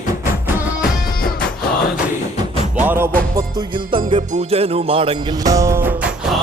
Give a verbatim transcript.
ವಾರ ಒಪ್ಪತ್ತು ಇಲ್ದಂಗೆ ಪೂಜೆನು ಮಾಡಂಗಿಲ್ಲ.